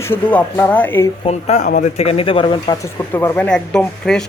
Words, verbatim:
শুধু আপনারা এই ফোনটা আমাদের থেকে নিতে পারবেন, পারচেস করতে পারবেন। একদম ফ্রেশ